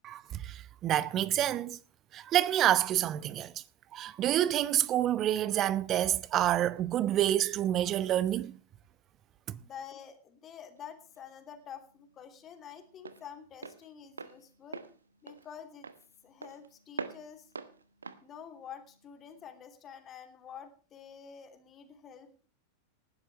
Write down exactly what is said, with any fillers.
That makes sense. Let me ask you something else. Do you think school grades and tests are good ways to measure learning? The, they, that's another tough question. I think some testing is useful because it helps teachers know what students understand and what they need help